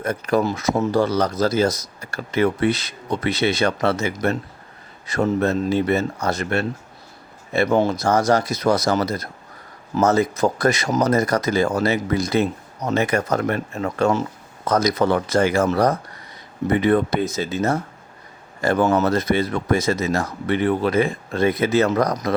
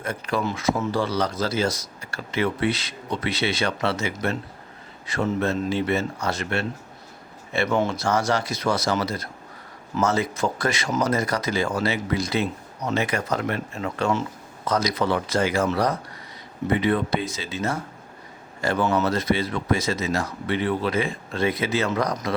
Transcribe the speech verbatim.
একদম সুন্দর লাক্সারিয়াস একটি অফিস। অফিসে এসে আপনারা দেখবেন, শুনবেন, নিবেন, আসবেন এবং যা যা কিছু আছে আমাদের মালিক পক্ষের সম্মানের খাতিরে অনেক বিল্ডিং, অনেক অ্যাপার্টমেন্ট এরকম খালি ফলট জায়গা আমরা ভিডিও পেজে দিই না এবং আমাদের ফেসবুক পেজে দিই না, ভিডিও করে রেখে দিই আমরা। আপনারা